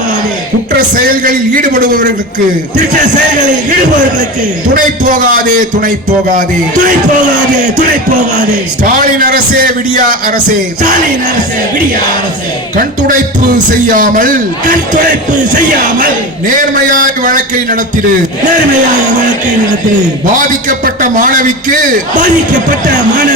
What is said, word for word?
குற்ற செயல்களில் ஈடுபடுபவர்களுக்கு குற்ற செயல்களில் ஈடுபடுபவர்களுக்கு துணை போகாதே துணை போகாதே துணை போகாதே துணை போகாதே ஸ்டாலின் அரசே விடியா அரசே ஸ்டாலின் அரசே விடியா அரசே கண் துடைப்பு செய்யாமல் கண் துடைப்பு செய்யாமல் நேர்மையாய் வழக்கை நடத்திடு நேர்மையாய் வழக்கை நடத்திடு பாதிக்கப்பட்ட மாணவிக்கு பாதிக்கப்பட்ட மாணவி